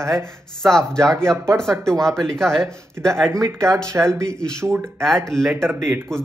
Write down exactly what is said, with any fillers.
है साफ, जाके आप पढ़ सकते हो, वहां पे लिखा है कि the admit card shall be issued at letter date. कुछ